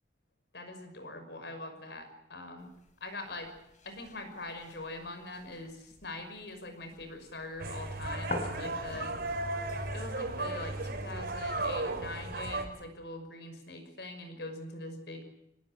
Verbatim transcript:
That is adorable. I love that. Um, I got like, I think my pride and joy among them is Snivy is like my favorite starter of all time. It's like the, it was like the like two thousand eight nine game. It's like the little green snake thing, and he goes into this big